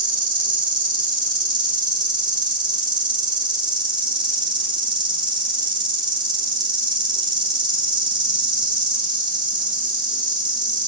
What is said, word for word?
(no speech)